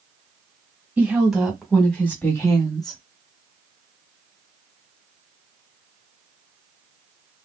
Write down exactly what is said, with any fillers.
He held up one of his big hands.